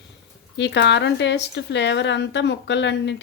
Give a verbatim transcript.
ఈ కారం taste flavour అంతా ముక్కలన్నిటి